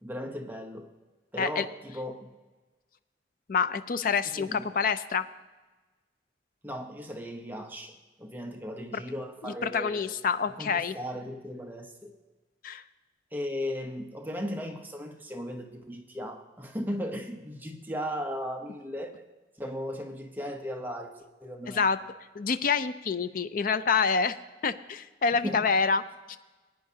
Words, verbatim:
veramente bello. Eh, Però, eh, tipo, ma tu saresti un dimmi, capo dimmi. palestra? No, io sarei Ash, ovviamente che vado in Pro- giro a il fare, protagonista, a ok. conquistare tutte le palestre. E ovviamente noi in questo momento stiamo vivendo tipo G T A, G T A mille, siamo, siamo G T A in real life, secondo me. Esatto, G T A Infinity, in realtà è, è la vita vera.